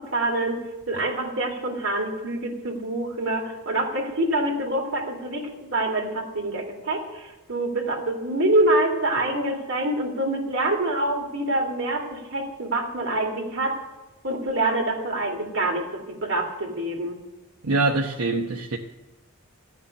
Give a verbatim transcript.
planen, sind einfach sehr spontan Flüge zu buchen, ne? Und auch flexibler mit dem Rucksack unterwegs zu sein, weil du hast weniger Gepäck, du bist auf das Minimalste eingeschränkt und somit lernt man auch wieder mehr zu schätzen, was man eigentlich hat und zu lernen, dass man eigentlich gar nicht so viel braucht im Leben. Ja, das stimmt, das stimmt.